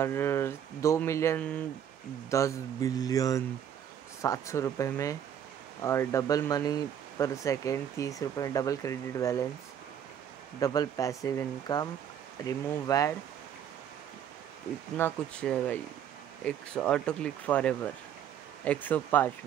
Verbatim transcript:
और दो मिलियन दस बिलियन सात सौ रुपये में, और डबल मनी पर सेकेंड तीस रुपये में, double credit balance, double passive income, remove add, इतना कुछ है भाई। एक सौ ऑटो क्लिक फॉर एवर एक सौ पाँच